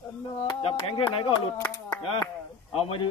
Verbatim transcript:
จับแข็งแค่ไหนก็หลุดนะเอามาดู